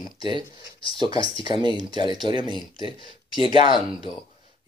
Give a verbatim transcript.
stocasticamente, aleatoriamente, piegando